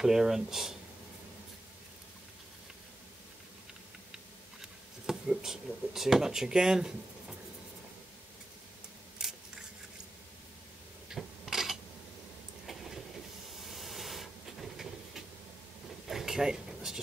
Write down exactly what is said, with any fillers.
clearance. Whoops, a little bit too much again. Okay, let's just